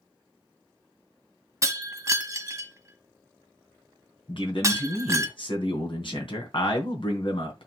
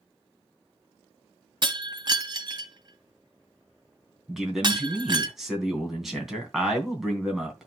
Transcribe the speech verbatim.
"Give them to me," said the old enchanter. "I will bring them up."